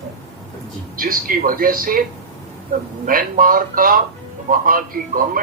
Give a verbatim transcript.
जिसकी वजह से म्यांमार का वहाँ की गवर्नमेंट